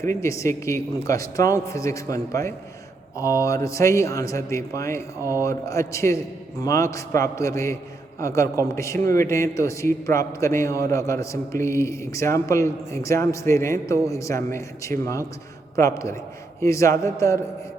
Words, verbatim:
करें जिससे कि उनका स्ट्रॉन्ग फिज़िक्स बन पाए और सही आंसर दे पाएँ और अच्छे मार्क्स प्राप्त करें। अगर कंपटीशन में बैठे हैं तो सीट प्राप्त करें और अगर सिंपली एग्जाम्पल एग्ज़ाम्स दे रहे हैं तो एग्ज़ाम में अच्छे मार्क्स प्राप्त करें। ये ज़्यादातर